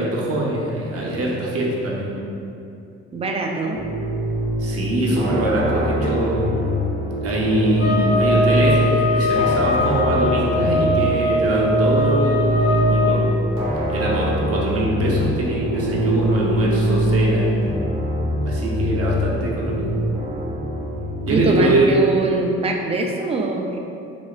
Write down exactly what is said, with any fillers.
Hay cierta fiesta también. Barato. Sí, súper barato. De hecho, hay, hay hoteles especializados como para turistas y que te dan todo. Y por, era por cuatro mil pesos tiene desayuno, almuerzo, cena. Así que era bastante económico. Yo ¿Tú creo que tomaste un pack de eso?